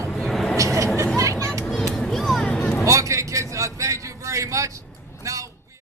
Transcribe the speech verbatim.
Okay, kids, uh, thank you very much. Now.